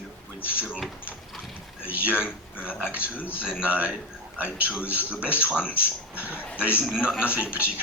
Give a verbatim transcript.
with several uh, young uh, actors, and I I chose the best ones. There is no, nothing particular.